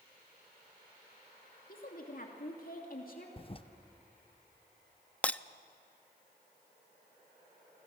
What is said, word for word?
He said we could have fruitcake and chips.